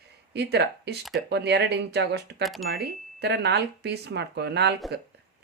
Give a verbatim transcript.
ಈ ಥರ ಇಷ್ಟು ಒಂದು ಎರಡು ಇಂಚ್ ಆಗೋಷ್ಟು ಕಟ್ ಮಾಡಿ ಈ ಥರ ನಾಲ್ಕು ಪೀಸ್ ಮಾಡ್ಕೊ ನಾಲ್ಕು